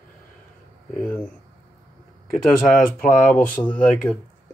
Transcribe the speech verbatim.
and get those hides pliable so that they could